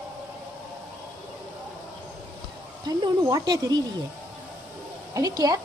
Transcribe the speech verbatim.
கல்லு ஒன்று ஓட்டே தெரியலையே. அப்படியே கே